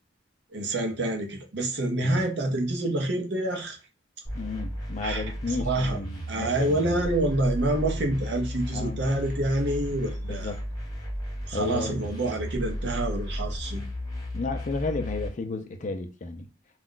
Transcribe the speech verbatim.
انسان تاني كده. بس النهايه بتاعت الجزء الاخير ده يا اخي امم ما عجبتنيش صراحه عشان آه ولا انا والله ما ما فهمت هل في جزء اه ثالث يعني ولا بالظبط. خلاص هو الموضوع على كده انتهى ولا الحاصل شنو؟ لا، في الغالب هيبقى في جزء تالت يعني.